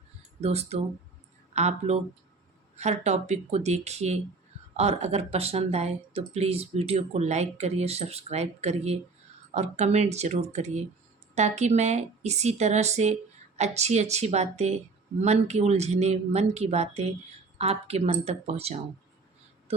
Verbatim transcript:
दोस्तों, आप लोग हर टॉपिक को देखिए और अगर पसंद आए तो प्लीज़ वीडियो को लाइक करिए, सब्सक्राइब करिए और कमेंट ज़रूर करिए, ताकि मैं इसी तरह से अच्छी अच्छी बातें, मन की उलझने, मन की बातें आपके मन तक पहुंचाऊं।